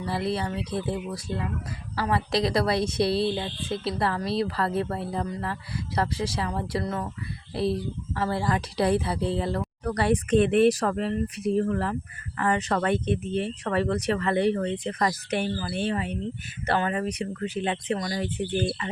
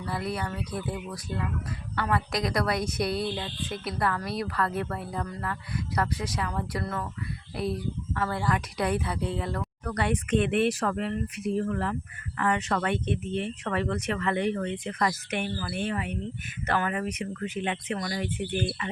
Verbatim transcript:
Finally আমি খেতে বসলাম। আমার থেকে তো ভাই সেই লাগছে, কিন্তু আমি ভাগে পাইলাম না। সবশেষে আমার জন্য এই আমের আঠিটাই থাকে গেল। তো গাইস খেয়ে দিয়ে সবে আমি ফ্রি হলাম, আর সবাইকে দিয়ে সবাই বলছে ভালোই হয়েছে, ফার্স্ট টাইম মনেই হয়নি। তো আমারও ভীষণ খুশি লাগছে, মনে হয়েছে যে